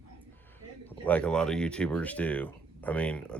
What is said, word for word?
like a lot of YouTubers do. I mean,